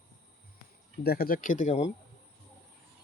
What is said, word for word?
দেখা যাক খেতে কেমন।